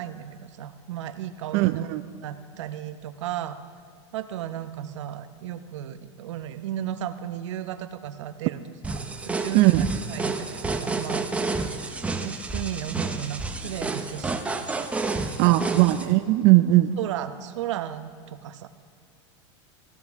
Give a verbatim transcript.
ないんだけどさ、まあいい香りのものだったりとか、あとはなんかさ、よく俺犬の散歩に夕方とかさ出るとさ、うん。海が近いんだけどさ、まあ海の海もなんか綺麗でさ、あ、まあね。うんうん。空空とかさ、